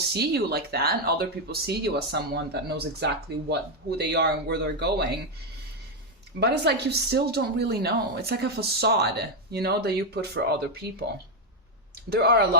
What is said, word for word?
see you like that, and other people see you as someone that knows exactly what who they are and where they're going. But it's like you still don't really know. It's like a facade, you know, that you put for other people. There are a lot